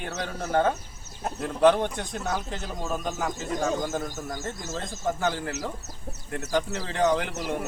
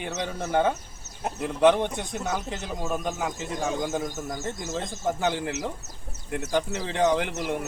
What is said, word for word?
ఇరవై రెండున్నర. దీని బరువు వచ్చేసి నాలుగు కేజీలు మూడు వందలు నాలుగు కేజీ నాలుగు వందలు ఉంటుందండి. దీని వయసు పద్నాలుగు నెలలు. దీని తప్పిన వీడియో అవైలబుల్